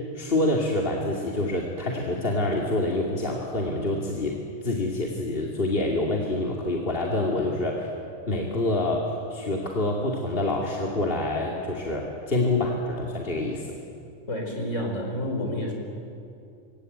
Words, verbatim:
说的是晚自习，就是他只是在那里做的一个讲课，你们就自己自己写自己的作业，有问题你们可以过来问我，就是每个学科不同的老师过来就是监督吧，只能算这个意思。对，是一样的，因为我们也是